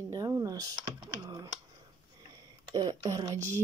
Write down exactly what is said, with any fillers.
Да, у нас э, э, эр один.